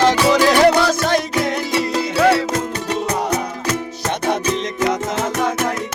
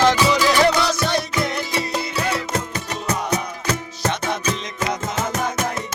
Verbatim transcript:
সাগরে ভাসাই গেলি রে বন্ধুয়া, সাদা দিলে কাদা লাগাই